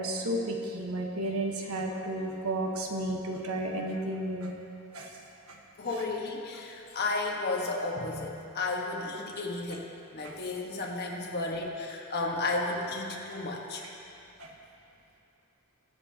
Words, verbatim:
So picky. My parents had to coax me to try anything new. Oh, really? I was the opposite. I would eat anything. My parents sometimes worried um, I would eat too much.